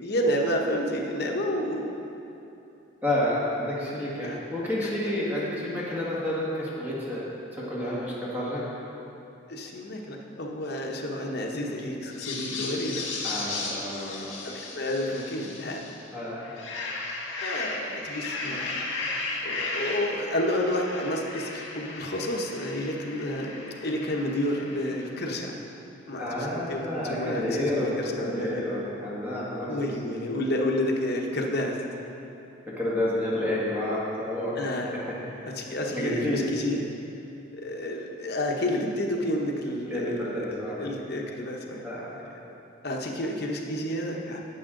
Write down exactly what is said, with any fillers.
Iya never, fahmti? Never Ah, daquele chilica. O que é que seria aqui se máquina da كسبغيت تاكلها باش كطاجين؟ شي ماكلة؟ هو شوف أنا عزيز عليّا الكسكسو ديال الوالدة، آه، هذاك هذاك ما كاينش بحال، آه، آه تبسم و أنا أنا واحد الطعمة spécifique وبالخصوص إلا كان إلا كان مديور بالكرشة، ما عرفت واش آه، كيقولوا آه، نتوما كرشة كنديرو بالكرشة كنديرو نعم ويلي، عرفت ويلي ولا ولا داك الكرداس، الكرداس ديال العيد آه، هادشي هادشي كيعجبني فاش كيجي آآ كاين الجديد وكاين داك ال كاين الكرداس ال آه، الكرداس وي، آه، عرفتي كي كيفاش كيجي هذاك؟